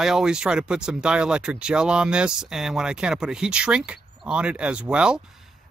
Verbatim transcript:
I always try to put some dielectric gel on this, and when I can, I put a heat shrink on it as well.